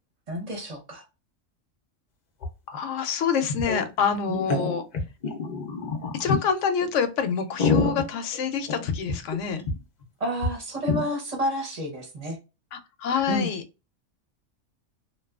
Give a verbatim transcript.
何でしょうか？ああ、そうですね。あの、一番簡単に言うとやっぱり目標が達成できた時ですかね。ああ、それは素晴らしいですね。あ、うん。はい。